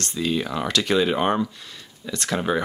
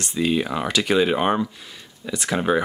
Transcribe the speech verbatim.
the uh, articulated arm. It's kind of very